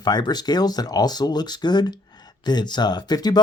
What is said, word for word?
fiber scales that also looks good. That's uh, fifty bucks.